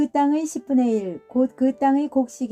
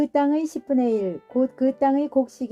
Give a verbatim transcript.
그 땅의 십분의 일 곧 그 땅의 곡식이